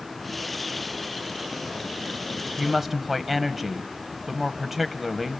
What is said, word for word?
You must employ energy, but more particularly,